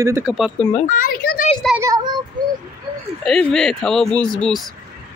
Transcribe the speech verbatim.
de kapattım ben. Arkadaşlar hava buz. Evet, hava buz buz.